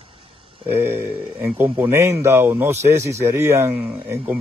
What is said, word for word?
eh, en componenda, o no sé si serían en